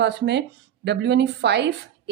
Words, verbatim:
पास में W N E five